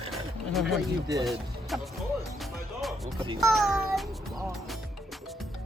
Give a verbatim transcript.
What you did. We'll see.